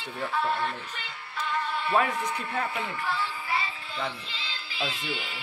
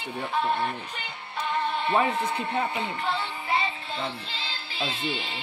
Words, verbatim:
to the upstart animation. Why does this keep happening? That's a zero.